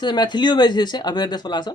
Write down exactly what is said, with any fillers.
मैथिलियों में जे छै अभेर देश वाला सब